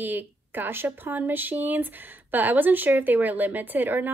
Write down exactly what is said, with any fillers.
the gashapon machines, but I wasn't sure if they were limited or not.